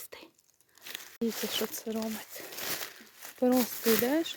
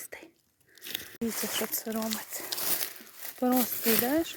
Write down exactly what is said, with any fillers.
Дивіться, що це робиться. Просто йдеш